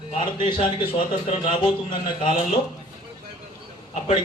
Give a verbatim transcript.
భారతదేశానికి స్వాతంత్రం రాబోతుందన్న కాలంలో అప్పటి